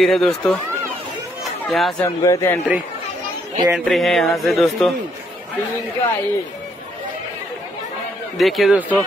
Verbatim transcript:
है दोस्तों, यहाँ से हम गए थे एंट्री, ये एंट्री है यहाँ से दोस्तों। देखिए दोस्तों,